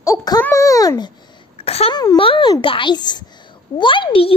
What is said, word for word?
Oh, come on. Come on, guys. Why do you